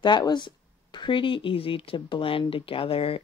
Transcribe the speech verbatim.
that was pretty easy to blend together.